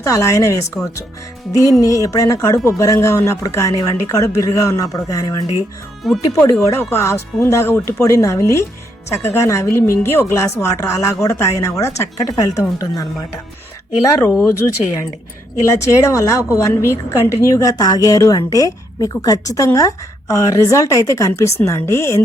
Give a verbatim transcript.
అలా అయినా వేసుకోవచ్చు. దీన్ని ఎప్పుడైనా కడుపు ఉబ్బరంగా ఉన్నప్పుడు కానివ్వండి, కడుపు బిర్రుగా ఉన్నప్పుడు కానివ్వండి, ఉట్టి పొడి కూడా ఒక హాఫ్ స్పూన్ దాకా ఉట్టి పొడి నవిలి చక్కగా నవిలి మింగి ఒక గ్లాస్ వాటర్ అలా కూడా తాగినా కూడా చక్కటి ఫలితం ఉంటుందన్నమాట. ఇలా రోజు చేయండి. ఇలా చేయడం వల్ల ఒక వన్ వీక్ కంటిన్యూగా తాగారు అంటే మీకు ఖచ్చితంగా రిజల్ట్ అయితే కనిపిస్తుందండి.